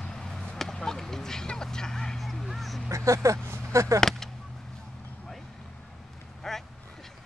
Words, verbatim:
Traumatized.